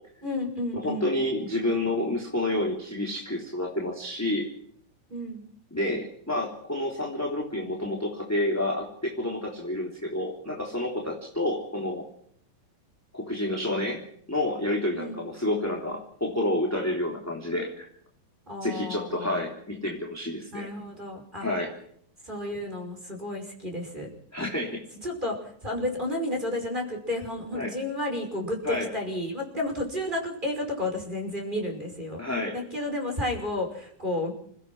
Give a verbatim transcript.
うんうんう本当ん。に自分の息子のように厳しく育てますし、うん。で、まあ、このサンドラブロックにもともと家庭があって子供たちもいるんですけど、なんかその子たちと、この黒人の少年のやりとりなんかうん。もすごくなんか心を打たれるような感じで、ぜひちょっと、はああ、い、見てみてほしいですなるね。ほど。あ、はい。そういうのもすごい好きです。はい。ちょっと、そうあの別にお涙ちょうだいじゃなくて、ほん、ほんとじはい。んわりこうグッときたはい。り、ま、でも途中泣く映画とか私全然見るんですよ。はい。だけどでも最後、こう、